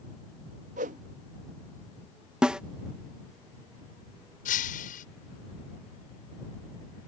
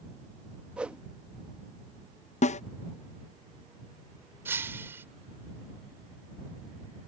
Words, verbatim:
(no speech)